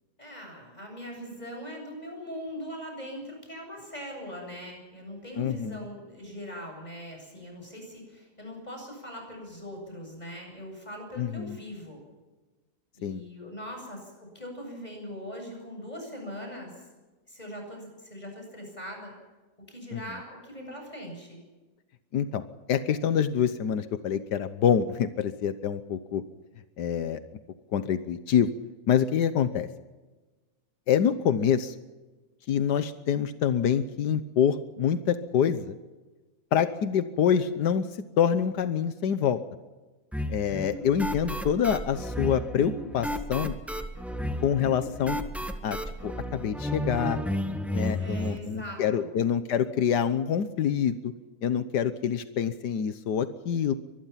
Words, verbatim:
É, a minha visão é do meu mundo lá dentro, que é uma célula, né. Eu não tenho Uhum. visão geral, né, assim, eu não sei se eu não posso falar pelos outros, né, eu falo pelo que eu Uhum. vivo. Sim. E, nossa, o que eu tô vivendo hoje com duas semanas, se eu já tô se eu já tô estressada, o que Uhum. dirá o que vem pela frente. Então, é a questão das duas semanas que eu falei que era bom, parecia até um pouco, eh, um pouco contraintuitivo, mas o que que acontece? É no começo que nós temos também que impor muita coisa, para que depois não se torne um caminho sem volta. Eh, eu entendo toda a sua preocupação com relação a, tipo, acabei de chegar, né, eu não É, eu não quero exato. eu não quero criar um conflito, eu não quero que eles pensem isso ou aquilo.